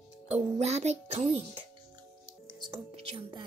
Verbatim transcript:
A rabbit coink. Let's go jump back.